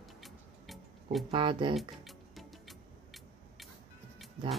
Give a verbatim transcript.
upadek, dalej.